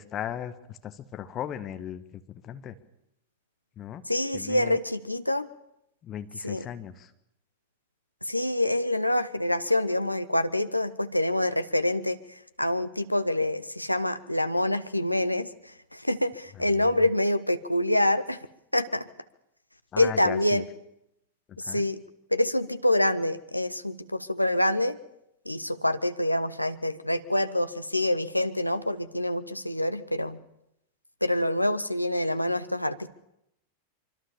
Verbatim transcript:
está, está súper joven el, el cantante, ¿no? Sí, sí, él es Tiene chiquito. veintiséis Sí, años. sí, es la nueva generación, digamos, del cuarteto. Después tenemos de referente a un tipo que le, se llama La Mona Jiménez. El nombre es Ramona. medio peculiar. Él Ah, ya, sí. también, Ajá. sí, pero es un tipo grande, es un tipo súper grande y su cuarteto, digamos, ya es del recuerdo, se sigue vigente, ¿no? Porque tiene muchos seguidores, pero, pero lo nuevo se viene de la mano de estos artistas.